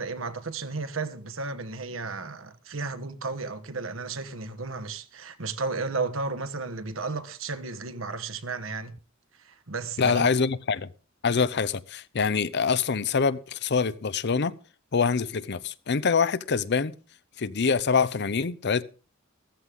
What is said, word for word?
ايه، ما اعتقدش ان هي فازت بسبب ان هي فيها هجوم قوي او كده، لان انا شايف ان هجومها مش مش قوي، الا لو طاروا مثلا اللي بيتألق في الشامبيونز ليج، ما اعرفش اشمعنى يعني. بس لا لا، لكن عايز اقول لك حاجه عايز اقول لك حاجه صح. يعني اصلا سبب خساره برشلونه هو هانز فليك نفسه. انت واحد كسبان في الدقيقه سبعة وثمانين،